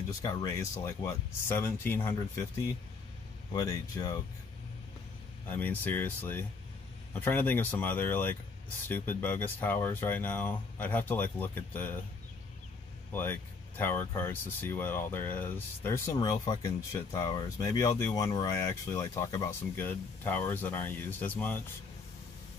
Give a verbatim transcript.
It just got raised to like what, seventeen fifty? What a joke. I mean, seriously. I'm trying to think of some other like stupid bogus towers right now. I'd have to like look at the like tower cards to see what all there is. There's some real fucking shit towers. Maybe I'll do one where I actually like talk about some good towers that aren't used as much.